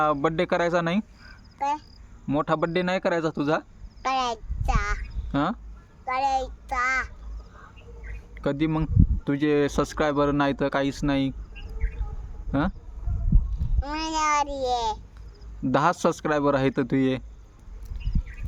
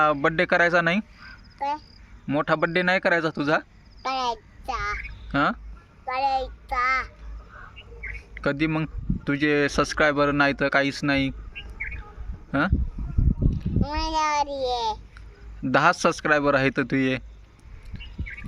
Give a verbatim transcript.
Birthday करायचा नाही? काय मोठा बर्थडे नाही करायचा तुझा? करायचा. हां करायचा. कधी मग तुझे सबस्क्रायबर नाही तर काहीच नाही? हां दहा सबस्क्रायबर आहेत तुझे.